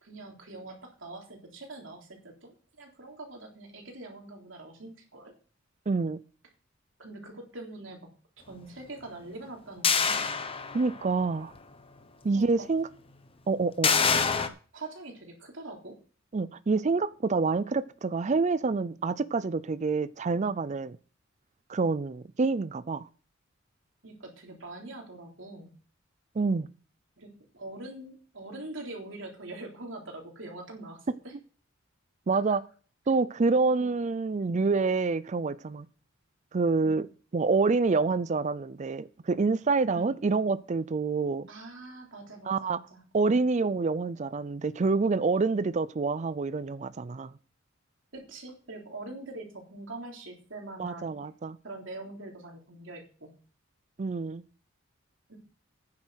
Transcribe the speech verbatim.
그냥 그 영화 딱 나왔을 때 최근에 나왔을 때도 그냥 그런가 보다 그냥 애기들 영화인가 보다라고 생각했거든. 음. 근데 그것 때문에 막 전 세계가 난리가 났다는 거야. 그니까 이게 어, 생각 어어어 파장이 되게 크더라고. 응, 이게 생각보다 마인크래프트가 해외에서는 아직까지도 되게 잘 나가는 그런 게임인가 봐. 그러니까 되게 많이 하더라고. 응. 그리고 어른 어른들이 오히려 더 열광하더라고. 그 영화 딱 나왔을 때. 맞아. 또 그런 류의 그런 거 있잖아. 그, 뭐, 어린이 영화인 줄 알았는데, 그, 인사이드 아웃? 응. 이런 것들도, 아, 맞아, 맞아, 아, 맞아. 어린이용 영화인 줄 알았는데, 결국엔 어른들이 더 좋아하고 이런 영화잖아. 그치? 그리고 어른들이 더 공감할 수 있을 맞아, 만한 맞아. 그런 내용들도 많이 담겨 있고. 음. 음.